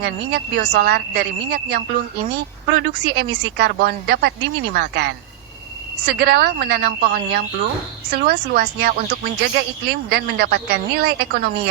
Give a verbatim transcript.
Dengan minyak biosolar dari minyak nyemplung ini, produksi emisi karbon dapat diminimalkan. Segeralah menanam pohon nyemplung seluas-luasnya untuk menjaga iklim dan mendapatkan nilai ekonomi